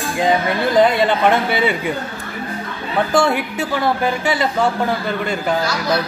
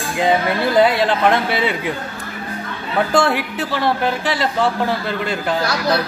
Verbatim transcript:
இங்கே மெனுவில் எல்லா படம் பேரும் இருக்குது. மட்டும் ஹிட்டு படம் பேர் இருக்கா இல்லை ஃப்ளாப் படம் பேர் கூட இருக்கா? டவுட்.